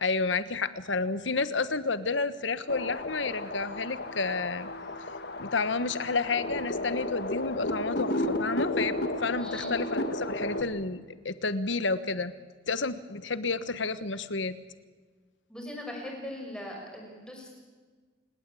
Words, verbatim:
ايوه معاكي حق فعلا، وفي ناس اصلا توديلها الفراخ واللحمه يرجعوها لك آه، طعمها مش احلى حاجه، ناس تانية توديهم يبقى طعمها تحفه، فاهمه؟ فهي فعلا بتختلف على حسب الحاجات ال- التتبيله وكده. انت اصلا بتحبي إيه اكتر حاجه في المشويات؟ بصي انا بحب ال دوسي